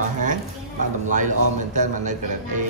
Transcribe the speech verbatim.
hả ba tầm lay lo mình tên mà nơi cái